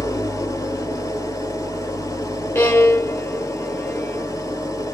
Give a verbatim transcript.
(no speech)